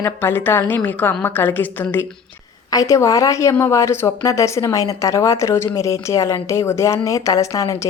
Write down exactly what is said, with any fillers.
ఫలితాలని మీకు అమ్మ కలిగిస్తుంది. అయితే వారాహి అమ్మవారు స్వప్న దర్శనం అయిన తర్వాత రోజు మీరు ఏం చేయాలంటే ఉదయాన్నే తలస్నానం చేసి